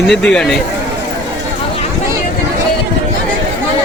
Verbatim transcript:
దిగండి.